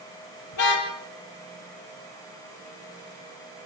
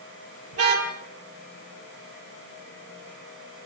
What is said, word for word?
(no speech)